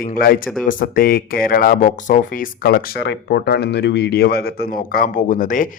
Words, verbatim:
തിങ്കളാഴ്ച ദിവസത്തെ Kerala box office collection റിപ്പോർട്ടാണ് ഇന്നൊരു വീഡിയോ ഭാഗത്ത് നോക്കാൻ പോകുന്നത്.